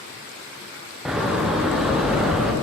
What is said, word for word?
(no speech)